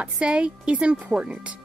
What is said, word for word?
say is important.